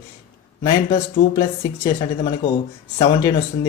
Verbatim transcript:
Nine plus two plus six చేసినట్టయితే మనకు seventeen వస్తుంది.